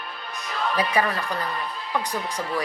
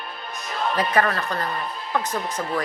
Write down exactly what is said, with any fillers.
Nagkaroon ako ng pagsubok sa buhay